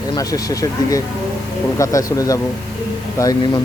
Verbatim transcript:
এই মাসের শেষের দিকে কলকাতায় চলে যাব, তাই নিমন্ত্রণ